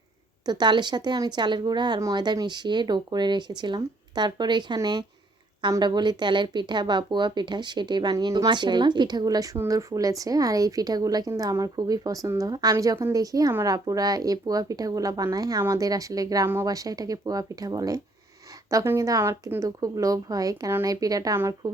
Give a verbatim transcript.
তো তালের সাথে আমি চালের গুঁড়া আর ময়দা মিশিয়ে ডো করে রেখেছিলাম। তারপরে এখানে আমরা বলি তেলের পিঠা বা পুয়া পিঠা, সেটাই বানিয়ে নিচ্ছি। মাশাআল্লাহ পিঠাগুলো সুন্দর ফুলেছে, আর এই পিঠাগুলো কিন্তু আমার খুবই পছন্দ। আমি যখন দেখি আমার আপুরা এই পুয়া পিঠাগুলো বানায়, আমাদের আসলে গ্রাম্য ভাষায় এটাকে পুয়া পিঠা বলে, তখন কিন্তু আমার কিন্তু খুব লোভ হয়, কারণ এই পিঠাটা আমার খুব